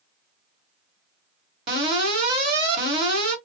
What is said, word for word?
(no speech)